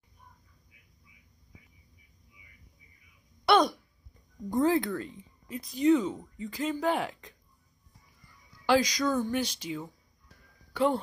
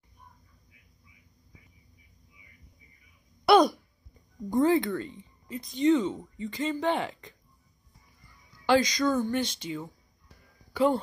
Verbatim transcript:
Oh! Gregory, it's you. You came back. I sure missed you. Come